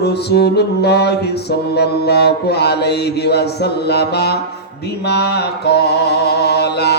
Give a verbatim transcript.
রাসূলুল্লাহ সাল্লাল্লাহু আলাইহি ওয়াসাল্লাম বিমা ক্বালা।